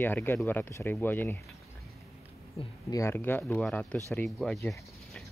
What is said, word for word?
Di harga dua ratus ribu aja nih. Di harga dua ratus ribu aja.